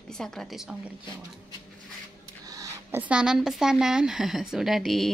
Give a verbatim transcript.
Bisa gratis ongkir Jawa. Pesanan-pesanan sudah di